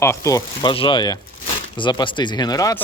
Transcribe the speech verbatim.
А хто бажає запастись генератором,